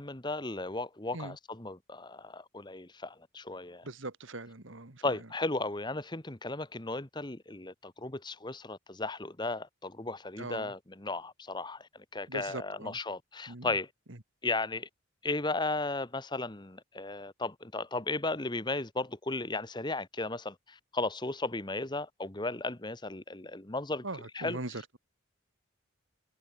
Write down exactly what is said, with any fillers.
من ده الوا واقع إمم. الصدمة بيبقى قليل فعلًا شوية يعني. بالضبط فعلًا آه، طيب ف حلو أوي، أنا فهمت من كلامك إنه أنت ال ال تجربة سويسرا التزحلق ده تجربة آه. فريدة من نوعها بصراحة يعني ك بالضبط آه. كنشاط. إمم، طيب إمم. يعني إيه بقى مثلًا آآ طب أنت طب إيه بقى اللي بيميّز برضه كل يعني سريعًا كده مثلًا خلاص سويسرا بيميّزها أو جبال الألب بيميّزها ال ال المنظر الج آه، الحلو المنظر